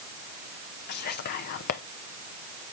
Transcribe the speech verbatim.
What's this guy up?